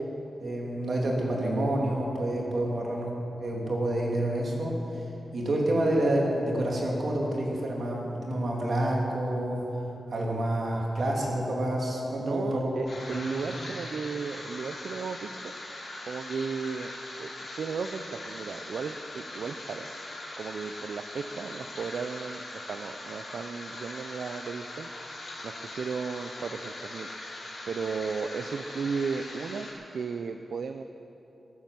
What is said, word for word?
eh, no hay tanto matrimonio, pues podemos ahorrarnos eh, un poco de dinero en eso. Y todo el tema de la deco- decoración, ¿cómo te gustaría que fuera más, un tema más blanco, algo más clásico capaz? Cuéntame un No, poco. eh, el lugar como que, el lugar que tenemos visto, como que eh, tiene dos ventajas. Mira, igual, es- igual es caro. Como que por la fecha nos cobraron, o sea, no, nos están diciendo en la cotización, nos pusieron cuatrocientos mil. Pero eso incluye una que podemos